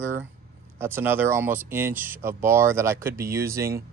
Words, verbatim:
That's another almost inch of bar that I could be using.